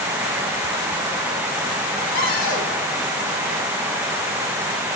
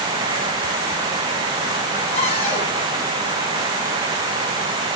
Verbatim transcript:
(no speech)